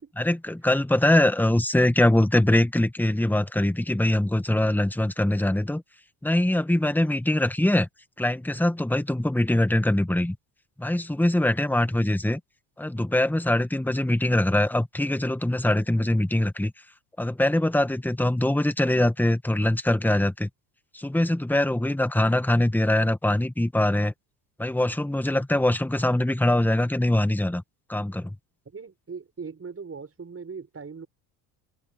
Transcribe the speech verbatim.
अरे क- कल पता है अ, उससे क्या बोलते ब्रेक के लिए के लिए बात करी थी कि भाई हमको थोड़ा लंच वंच करने जाने दो। नहीं, अभी मैंने मीटिंग रखी है क्लाइंट के साथ, तो भाई तुमको मीटिंग अटेंड करनी पड़ेगी। भाई सुबह से बैठे हम आठ बजे से, और दोपहर में साढ़े तीन बजे मीटिंग रख रहा है। अब ठीक है चलो, तुमने साढ़े तीन बजे मीटिंग रख ली, अगर पहले बता देते तो हम दो बजे चले जाते, थोड़ा लंच करके आ जाते। सुबह से दोपहर हो गई, ना खाना खाने दे रहा है ना पानी पी पा रहे हैं। भाई वॉशरूम, मुझे लगता है वॉशरूम के सामने भी खड़ा हो जाएगा कि नहीं वहां नहीं जाना, काम करो। अरे ए, एक में तो वॉशरूम में भी टाइम